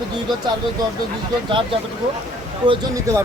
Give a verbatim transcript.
দুই গজ চার গজ দশ গজ বিশ গজ যার যতটুকু প্রয়োজন নিতে পারবে।